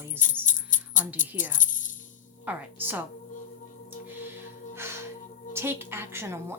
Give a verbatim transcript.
lasers under here. All right, so take action on what